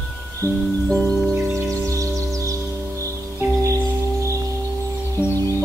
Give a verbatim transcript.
(no speech)